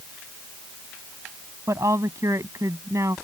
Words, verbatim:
But all the curate could now